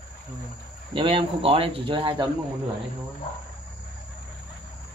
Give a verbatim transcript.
Ừ. Nếu em không có em chỉ chơi hai tấm một nửa này thôi.